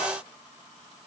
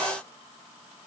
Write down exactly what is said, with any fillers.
(no speech)